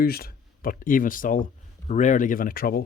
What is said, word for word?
used, but even still, rarely give any trouble.